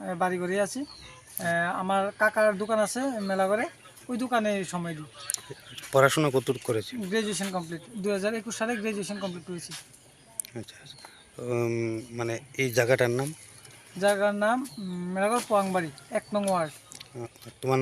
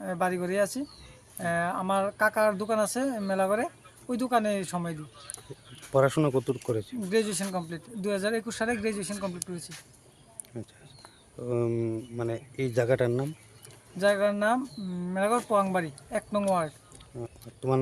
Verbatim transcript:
বাড়ি ঘরে আছি। আমার কাকার দোকান আছে মেলা করে, ওই দোকানে সময় দিই। পড়াশোনা কতটুকু করেছি? গ্র্যাজুয়েশন কমপ্লিট, দুই হাজার একুশ সালে গ্র্যাজুয়েশন কমপ্লিট করেছি। আচ্ছা, মানে এই জায়গাটার নাম? জায়গার নাম মেলাগড় পোয়াংবাড়ি, এক নং ওয়ার্ড। তোমার